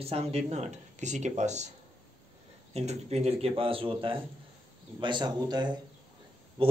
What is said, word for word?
Some did not, किसी के पास, entrepreneur के पास होता है, वैसा होता है।